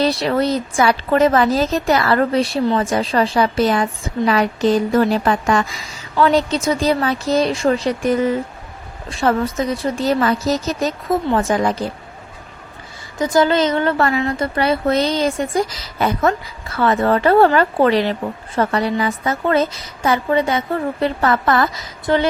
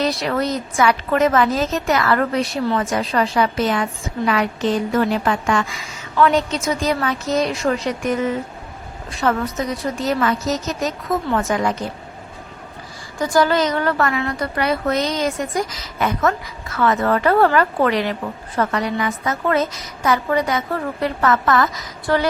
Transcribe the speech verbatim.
বেশ ওই চাট করে বানিয়ে খেতে আরও বেশি মজা। শসা, পেঁয়াজ, নারকেল, ধনেপাতা অনেক কিছু দিয়ে মাখিয়ে, সরষের তেল সমস্ত কিছু দিয়ে মাখিয়ে খেতে খুব মজা লাগে। তো চলো এগুলো বানানো তো প্রায় হয়েই এসেছে, এখন খাওয়া দাওয়াটাও আমরা করে নেব। সকালের নাস্তা করে তারপরে দেখো রূপের পাপা চলে